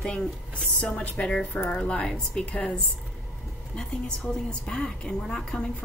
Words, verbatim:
thing so much better for our lives, because nothing is holding us back and we're not coming from